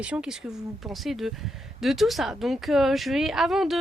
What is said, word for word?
Qu'est-ce que vous pensez de, de tout ça? Donc euh, je vais, avant de